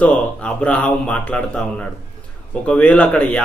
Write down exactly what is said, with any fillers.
తో అబ్రహాం మాట్లాడుతూ ఉన్నాడు. ఒకవేళ అక్కడ